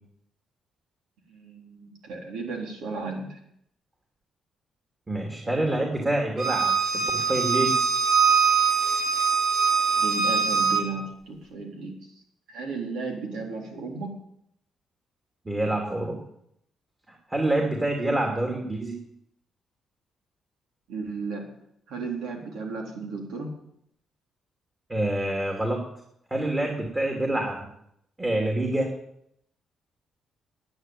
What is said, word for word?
تقريبا السؤال عندي. ماشي، هل اللعيب بتاعي بيلعب في التوب فايف ليجز؟ للأسف بيلعب في التوب فايف ليجز. هل اللاعب بتاعي بيلعب في أوروبا؟ بيلعب في أوروبا. هل اللعيب بتاعي بيلعب دوري إنجليزي؟ لا. هل اللاعب بتاعي بيلعب في إنجلترا؟ آه غلط. هل اللاعب بتاعي بيلعب آه لا ليجا؟